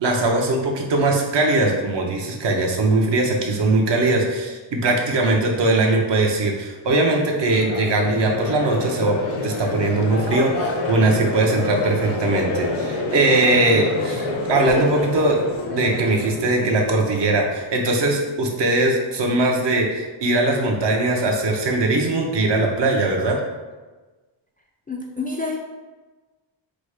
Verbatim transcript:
Las aguas son un poquito más cálidas, como dices que allá son muy frías, aquí son muy cálidas y prácticamente todo el año puedes ir. Obviamente que llegando ya por la noche se va- te está poniendo muy frío, aún así puedes entrar perfectamente. Eh, hablando un poquito de que me dijiste de que la cordillera, entonces ustedes son más de ir a las montañas a hacer senderismo que ir a la playa, ¿verdad? Mira,